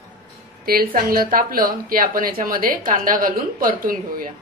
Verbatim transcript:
तेल चांगलं तापलं की आपण याच्यामध्ये कांदा घालून परतून घेऊया।